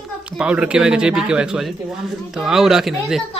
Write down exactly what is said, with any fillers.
Powder કહેવાય કે જે બી કહેવાય એકસો આજે. તો આવું રાખીને દે